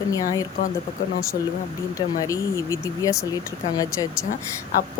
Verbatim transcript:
நியாயம் இருக்கோ அந்த பக்கம் நான் சொல்லுவேன் அப்படின்ற மாதிரி திவ்யா சொல்லிகிட்ருக்காங்க ஜட்ஜாக. அப்போ